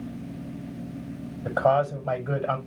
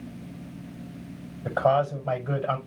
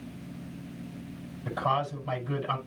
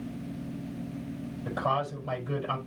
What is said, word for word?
because of my good uncle.